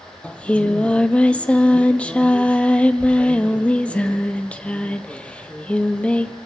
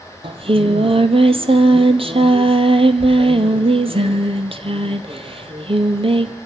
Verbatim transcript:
You are my sunshine, my only sunshine. You make